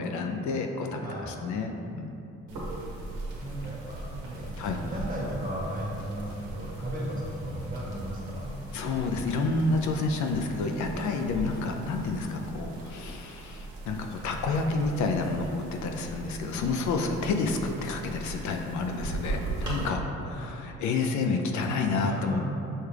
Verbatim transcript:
選んで、こう食べてますね。本来は、はい。屋台とか、食べることになってますか？そうです。いろんな挑戦したんですけど、屋台でもなんか、なんていうんですか、こう、なんかこう、たこ焼きみたいなものを売ってたりするんですけど、そのソースを手ですくってかけたりするタイプもあるんですよね。なんか、衛生面汚いなと思って。